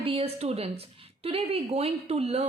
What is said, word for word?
Dear students, today we are going to learn